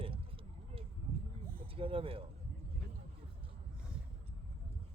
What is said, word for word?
어떻게 하냐면요.